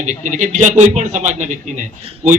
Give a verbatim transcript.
વ્યક્તિને કે બીજા કોઈ પણ સમાજના વ્યક્તિને કોઈ